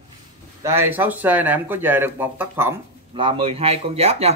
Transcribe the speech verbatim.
Đây sáu C này em có về được một tác phẩm là mười hai con giáp nha.